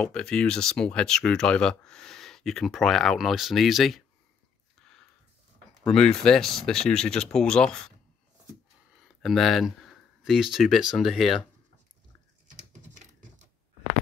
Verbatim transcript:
But if you use a small head screwdriver, you can pry it out nice and easy. Remove this. This usually just pulls off. And then these two bits under here,